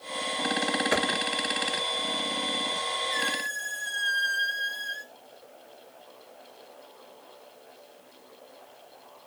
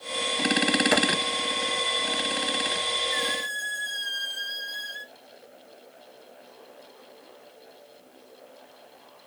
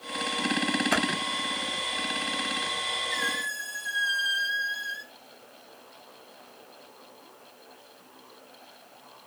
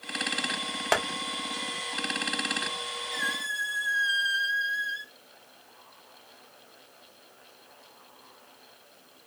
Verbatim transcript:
(no speech)